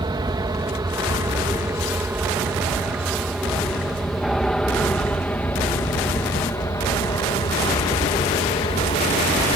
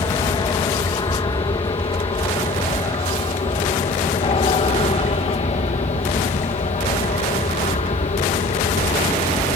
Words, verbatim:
(no speech)